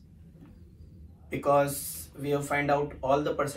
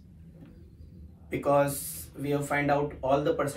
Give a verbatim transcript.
because we have find out all the percent